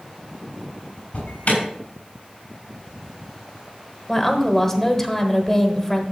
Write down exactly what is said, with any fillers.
My uncle lost no time in obeying the front